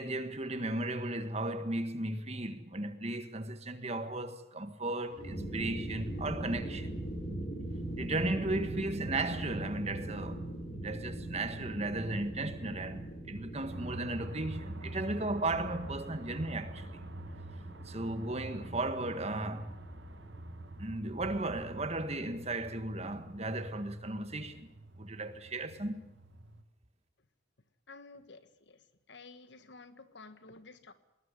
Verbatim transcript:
A gem truly memorable is how it makes me feel when a place consistently offers comfort, inspiration, or connection. Returning to it feels natural. I mean, that's a that's just natural rather than intentional, and it becomes more than a location. It has become a part of my personal journey, actually. So going forward, uh, mm, what were, what are the insights you would uh, gather from this conversation? Would you like to share some? Um, yes, yes. I just want to conclude this topic.